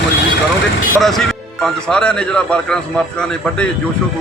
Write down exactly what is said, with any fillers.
ਮਜ਼ਬੂਤ ਕਰੋਗੇ। ਪਰ ਅਸੀਂ ਪੰਜ ਸਾਰਿਆਂ ਨੇ ਜਿਹੜਾ ਵਰਕਰਾਂ ਸਮਰਥਕਾਂ ਨੇ ਵੱਡੇ ਜੋਸ਼ੋ